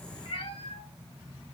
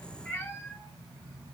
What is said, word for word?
(no speech)